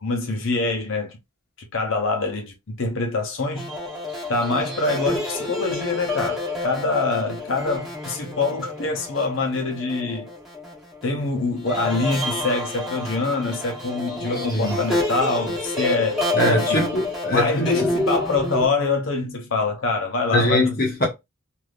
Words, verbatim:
como esse viés, né, de, de cada lado ali, de interpretações, tá mais para igual de psicologia, né, cara? Cada, cada psicólogo tem a sua maneira de... Tem o, o, a linha que segue, se é freudiana, se é cognitivo comportamental, se é... É, tipo... Mas é, deixa esse papo para outra hora e outra a gente se fala, cara, vai lá. A vai gente lá. se fala.